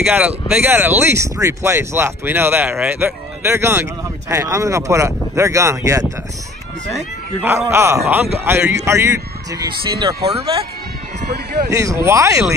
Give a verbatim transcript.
They got a, they got at least three plays left. We know that, right? They're they're going. Hey, I'm gonna put a. They're gonna get this. You think? You're going on. Oh, I'm. Are you? Are you? Have you seen their quarterback? He's pretty good. He's wily.